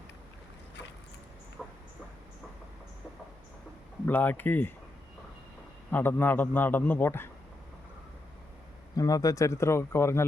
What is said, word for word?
ബ്ലാക്കി നടന്ന് നടന്ന് നടന്ന് പോട്ടെ. ഇന്നത്തെ ചരിത്രമൊക്കെ പറഞ്ഞാൽ